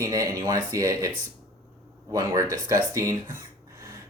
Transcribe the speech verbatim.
seen it and you want to see it, it's one word, disgusting.